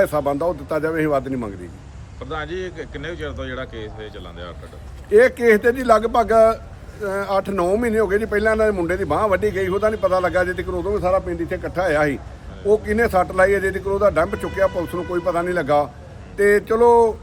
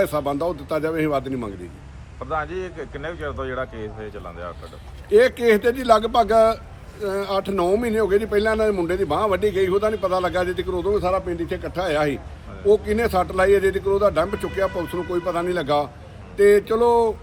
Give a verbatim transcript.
ਹਿੱਸਾ ਬਣਦਾ ਉਹ ਦਿੱਤਾ ਜਾਵੇ, ਅਸੀਂ ਵੱਧ ਨਹੀਂ ਮੰਗਦੇ ਜੀ। ਪ੍ਰਧਾਨ ਜੀ ਕਿੰਨੇ ਚਿਰ ਤੋਂ ਜਿਹੜਾ ਕੇਸ ਤੇ ਚੱਲਣ ਦਿਆ ਤੁਹਾਡਾ? ਇਹ ਕੇਸ ਤੇ ਜੀ ਲਗਭਗ ਅੱਠ ਨੌ ਮਹੀਨੇ ਹੋ ਗਏ ਜੀ। ਪਹਿਲਾਂ ਇਹਨਾਂ ਦੇ ਮੁੰਡੇ ਦੀ ਬਾਂਹ ਵੱਢੀ ਗਈ, ਉਹਦਾ ਨਹੀਂ ਪਤਾ ਲੱਗਾ ਜੇ ਤੱਕ, ਉਦੋਂ ਵੀ ਸਾਰਾ ਪਿੰਡ ਇੱਥੇ ਇਕੱਠਾ ਹੋਇਆ ਸੀ। ਉਹ ਕਿਹਨੇ ਸੱਟ ਲਾਈ ਅਜੇ ਤੱਕ ਉਹਦਾ ਡੰਪ ਚੁੱਕਿਆ, ਪੁਲਿਸ ਨੂੰ ਕੋਈ ਪਤਾ ਨਹੀਂ ਲੱਗਾ। ਤੇ ਚਲੋ